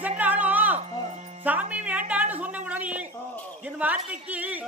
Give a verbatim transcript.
சென்றாலும் சாமி வேண்டான்னு சொன்ன உடனே என் வார்த்தைக்கு